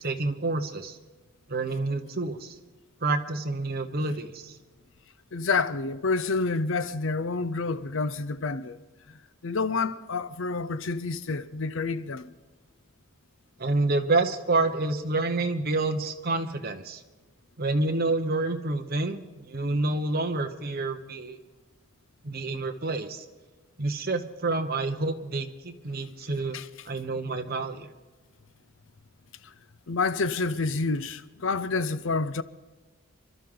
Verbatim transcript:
taking courses, learning new tools, practicing new abilities. Exactly. A person who invests in their own growth becomes independent. They don't want uh, for opportunities to they create them. And the best part is learning builds confidence. When you know you're improving, you no longer fear be, being replaced. You shift from I hope they keep me to I know my value. The mindset shift is huge. Confidence is a form of job.